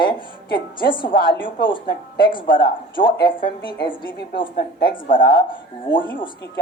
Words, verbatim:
कि जिस वैल्यू पे उसने टैक्स भरा, जो एफएमवी एसडीवी पे उसने टैक्स भरा, वो ही उसकी